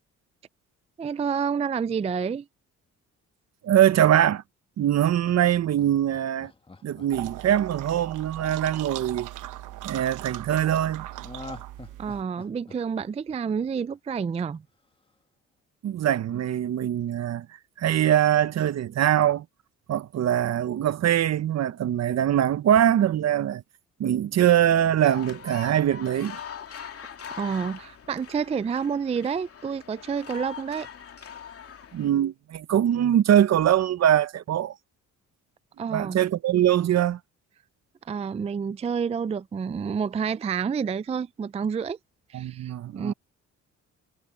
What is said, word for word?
Ê thôi ông đang làm gì đấy? Ờ, Chào bạn, hôm nay mình à, được nghỉ phép một hôm nên là đang ngồi à, thảnh thơi thôi. Ờ, bình thường bạn thích làm cái gì lúc rảnh nhở? Lúc rảnh thì mình à, hay à, chơi thể thao hoặc là uống cà phê, nhưng mà tầm này đang nắng quá đâm ra là mình chưa làm được cả hai việc đấy. Ờ, bạn chơi thể thao môn gì đấy? Tôi có chơi cầu lông đấy. Ừ, mình cũng chơi cầu lông và chạy bộ. Bạn Ờ, chơi cầu lông lâu chưa? à, mình chơi đâu được một hai tháng gì đấy thôi, một tháng rưỡi. Ờ, Ừ,